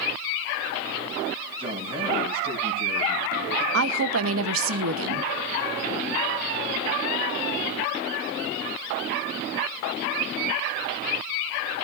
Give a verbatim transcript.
John Henry is taking care of you. I hope I may never see you again.